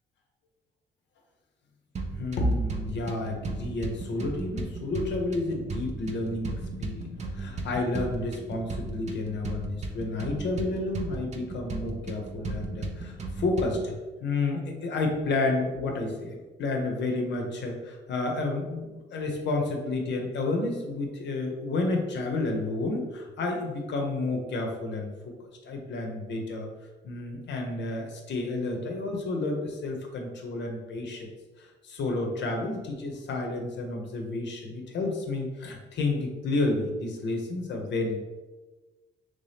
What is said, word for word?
Hmm, yeah, I agree. And solo travel, solo travel is a deep learning experience. I learn responsibility and awareness. When I travel alone, I become more careful and uh, focused. Hmm, I I plan what I say. I plan very much uh, uh, um, responsibility and awareness. With uh, when I travel alone, I become more careful and focused. I plan better mm, and uh, stay alert. I also learn self control and patience. Solo travel teaches silence and observation. It helps me think clearly. These lessons are very